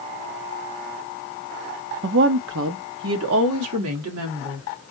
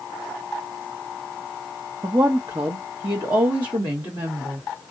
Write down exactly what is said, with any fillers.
Of one club he had always remained a member.